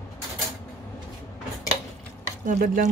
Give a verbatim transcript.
Labad lang